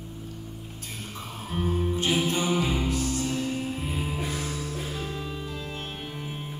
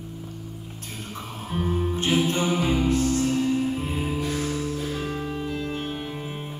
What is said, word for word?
Tylko gdzie to miejsce jest?